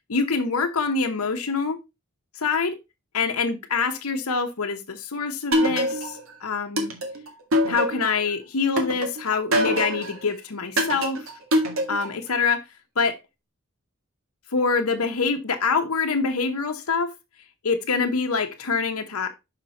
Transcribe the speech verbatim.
You can work on the emotional side and and ask yourself, "What is the source of this? Um, how can I heal this? How maybe I need to give to myself, um, et cetera" But for the behav the outward and behavioral stuff, it's gonna be like turning a tap.